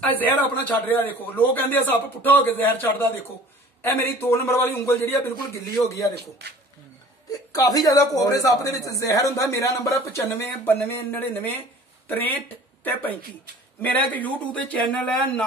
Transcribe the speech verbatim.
ਜ਼ਹਿਰ ਆਪਣਾ ਛੱਡ ਰਿਹਾ देखो लोग कहते सप पुट्ठा होकर जहर छड्डदा देखो ए मेरी दो नंबर वाली उंगल जी बिल्कुल गिली हो गई है देखो काफी ज्यादा कोबरे सप दे विच जहर हुंदा। मेरा नंबर है पचानवे बानवे नड़िनवे त्रेंठ ते पैंती। मेरा एक यूट्यूब पे चैनल है